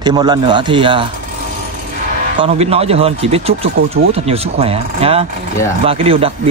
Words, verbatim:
Thì một lần nữa thì uh, con không biết nói gì hơn, chỉ biết chúc cho cô chú thật nhiều sức khỏe nhá. Yeah. Và cái điều đặc biệt